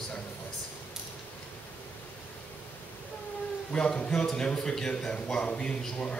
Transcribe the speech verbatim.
sacrifice. We are compelled to never forget that while we enjoy our